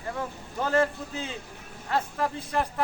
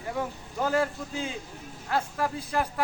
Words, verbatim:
এবং দলের প্রতি আস্থা বিশ্বাস